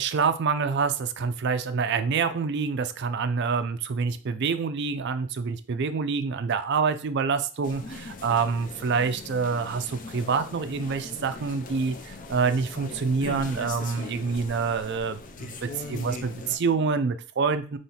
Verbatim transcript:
Schlafmangel hast. Das kann vielleicht an der Ernährung liegen, das kann an, ähm, zu wenig Bewegung liegen an zu wenig Bewegung liegen, an der Arbeitsüberlastung. Ähm, vielleicht, äh, hast du privat noch irgendwelche Sachen, die, äh, nicht funktionieren, ähm, irgendwie 'ne, äh, Bez irgendwas mit Beziehungen, mit Freunden